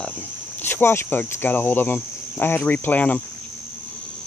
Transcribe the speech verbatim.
Um, squash bugs got a hold of them. I had to replant them.